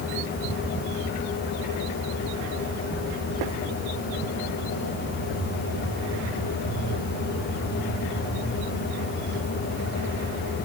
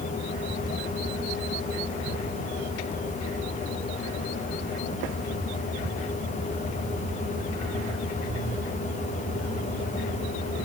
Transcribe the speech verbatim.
(no speech)